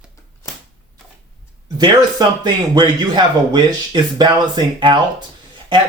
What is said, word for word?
there is something where you have a wish, it's balancing out. At